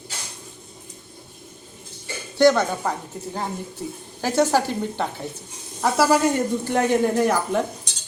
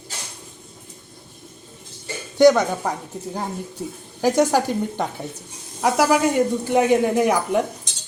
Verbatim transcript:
ते बघा पाणी किती घाण निघते, ह्याच्यासाठी मीठ टाकायचं. आता बघा हे धुतल्या गेलेलं आहे आपलं